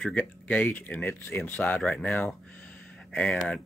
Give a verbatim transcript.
gauge, and it's inside right now. And